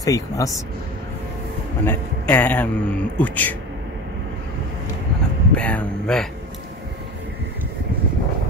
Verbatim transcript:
Fake-mas. Mana M uch. Mana B M W.